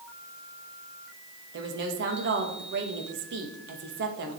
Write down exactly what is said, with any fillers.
There was no sound at all of the grating of his feet as he set them